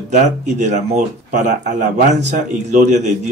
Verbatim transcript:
y del amor, para alabanza y gloria de Dios.